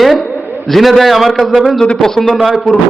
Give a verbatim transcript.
জিনে দেয় আমার কাছে যাবেন, যদি পছন্দ না হয় পূর্ব